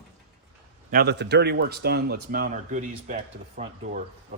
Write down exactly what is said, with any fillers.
Now that the dirty work's done, let's mount our goodies back to the front door of